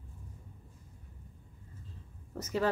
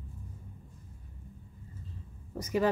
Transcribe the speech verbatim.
उसके बाद